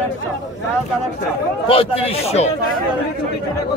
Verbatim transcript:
পঁয়ত্রিশশো